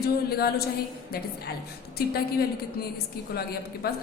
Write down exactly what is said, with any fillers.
जो लगा लो चाहे, दैट इज एल। तो थीटा की वैल्यू कितनी है, इसकी इक्वल आ गई आपके पास